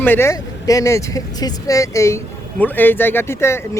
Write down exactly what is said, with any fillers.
মেরে টেনে ছিঁচড়ে এই এই জায়গাটিতে